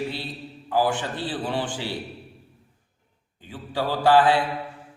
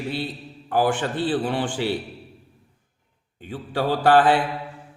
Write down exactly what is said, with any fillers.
भी औषधीय गुणों से युक्त होता है।